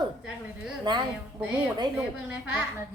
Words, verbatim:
จักเลยเด้อนะบ่ฮู้ได้ลูก